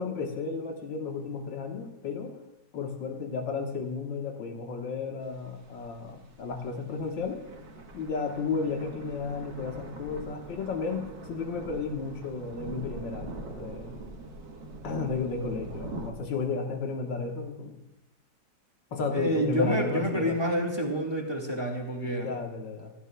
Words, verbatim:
empecé el bachiller los últimos tres años, pero por suerte ya para el segundo ya pudimos volver a, a- a las clases presenciales y ya tuve viajes fin de año, todas esas cosas, pero también siento que me perdí mucho de mi primer año de, de, de colegio. No sé si vos llegaste a experimentar eso. O sea, tu, tu Eh, yo primer me, año de yo me perdí bachiller. más del segundo y tercer año Ya, porque ya, ya, ya.